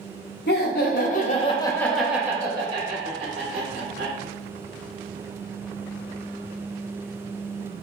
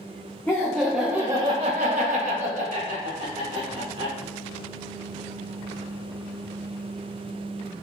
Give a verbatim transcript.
(no speech)